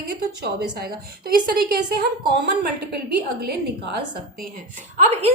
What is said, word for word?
तो चौबीस आएगा। तो इस तरीके से हम कॉमन मल्टीपल भी अगले निकाल सकते हैं। अब